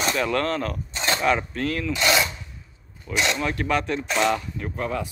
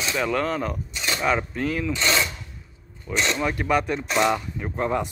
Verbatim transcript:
costelando, ó, carpino. Hoje estamos aqui batendo pá, eu com a vassoura.